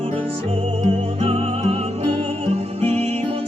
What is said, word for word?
소나무